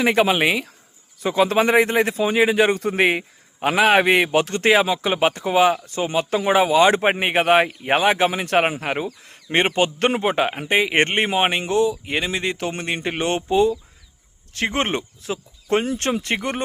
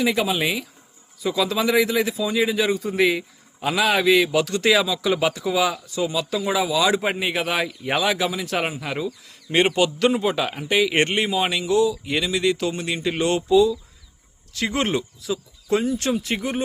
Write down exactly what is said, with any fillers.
కమల్ని. So కొంతమంది రైతులు అయితే ఫోన్ చేయడం జరుగుతుంది, అన్న అవి బతుకుతాయి ఆ మొక్కలు బతకవా, సో మొత్తం కూడా వాడు పడినాయి కదా, ఎలా గమనించాలంటున్నారు. మీరు పొద్దున్న పూట అంటే ఎర్లీ మార్నింగు ఎనిమిది తొమ్మిదింటి లోపు చిగుర్లు, సో కొంచెం చిగుర్లు